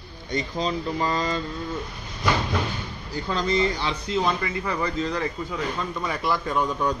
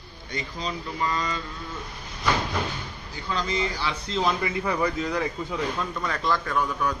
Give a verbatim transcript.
এইখন তোমাৰ এইখন আমি আৰ চি ওৱান টুৱেণ্টি ফাইভ হয় দুই হাজাৰ একৈছৰ এইখন তোমাৰ এক লাখ তেৰ হাজাৰ টকা